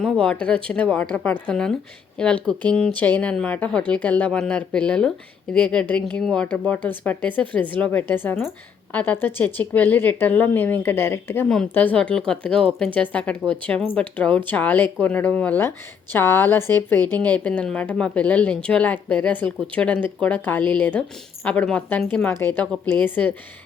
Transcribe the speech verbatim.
Water వచ్చింది, water పడుతున్నాను. ఇవాళ కుకింగ్ చేయను అనమాట. హోటల్కి వెళ్దామన్నారు పిల్లలు. ఇది ఇక్కడ డ్రింకింగ్ వాటర్ బాటిల్స్ పట్టేసి ఫ్రిడ్జ్లో పెట్టేశాను. ఆ తర్వాత చర్చికి వెళ్ళి రిటర్న్లో మేము ఇంకా డైరెక్ట్గా మమతాజ్ హోటల్ కొత్తగా ఓపెన్ చేస్తే అక్కడికి వచ్చాము. బట్ క్రౌడ్ చాలా ఎక్కువ ఉండడం వల్ల చాలాసేపు వెయిటింగ్ అయిపోయిందనమాట. మా పిల్లలు నించోలేకపోయారు, అసలు కూర్చోడానికి కూడా ఖాళీ లేదు. అప్పుడు మొత్తానికి మాకైతే ఒక ప్లేస్